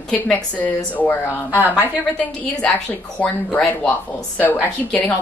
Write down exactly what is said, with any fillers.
Kit mixes or um, uh, my favorite thing to eat is actually cornbread waffles. So I keep getting all